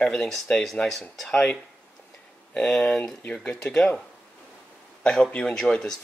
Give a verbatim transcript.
everything stays nice and tight, and you're good to go. I hope you enjoyed this video.